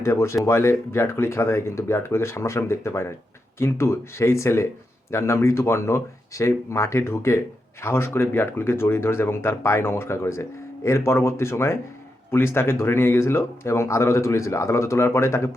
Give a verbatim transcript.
বসে মোবাইলে বিরাট কোহলি খেলা দেখে, কিন্তু বিরাট কোহলিকে সামনাসামনি দেখতে পায় না। কিন্তু সেই ছেলে যার নাম ঋতুপর্ণ, সেই মাঠে ঢুকে সাহস করে বিরাট কোহলিকে জড়িয়ে ধরেছে এবং তার পায়ে নমস্কার করেছে। এর পরবর্তী সময়ে পুলিশ তাকে ধরে নিয়ে গিয়েছিল এবং আদালতে তুলেছিল। আদালতে তোলার পরে তাকে